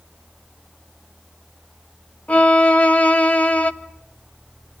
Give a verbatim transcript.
(no speech)